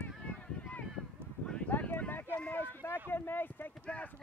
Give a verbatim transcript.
Back in, back in, Mace. Back in, Mace. Take the pass away.